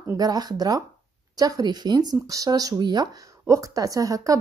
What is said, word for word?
قرعه خضراء حتى خريفين مقشره شويه وقطعتها هكا